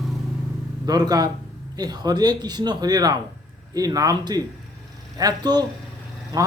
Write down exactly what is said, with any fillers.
দরকার এই হরে কৃষ্ণ হরে রাম এই নামটি এত